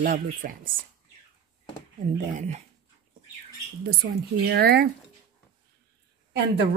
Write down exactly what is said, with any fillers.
lovely friends. And then this one here, and the